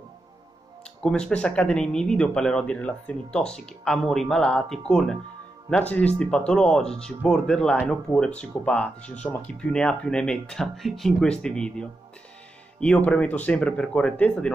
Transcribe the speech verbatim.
Come spesso accade nei miei video, parlerò di relazioni tossiche, amori malati, con narcisisti patologici, borderline oppure psicopatici, insomma chi più ne ha più ne metta in questi video. Io premetto sempre per correttezza di non